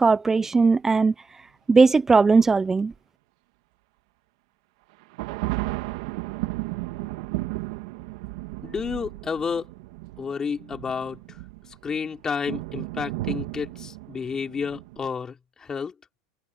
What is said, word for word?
cooperation, and basic problem solving. Do you ever worry about screen time impacting kids' behavior or health?